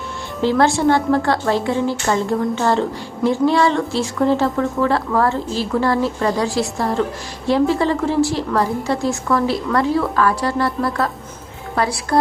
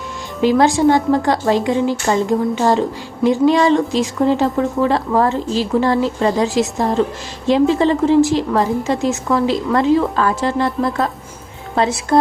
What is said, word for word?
విమర్శనాత్మక వైఖరిని కలిగి ఉంటారు. నిర్ణయాలు తీసుకునేటప్పుడు కూడా వారు ఈ గుణాన్ని ప్రదర్శిస్తారు. ఎంపికల గురించి మరింత తీసుకోండి మరియు ఆచరణాత్మక పరిష్కార